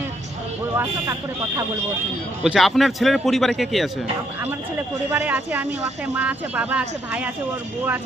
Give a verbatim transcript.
তারপরে কথা বলবো ওর সঙ্গে। বলছে আপনার ছেলের পরিবারে কে কে আছে? আমার ছেলে পরিবারে আছে আমি, ওকে মা আছে, বাবা আছে, ভাই আছে, ওর বউ আছে।